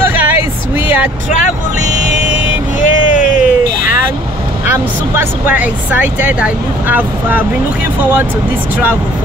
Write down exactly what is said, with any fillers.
So guys, we are traveling. Yay! And I'm super super excited. I look, I've uh, been looking forward to this travel.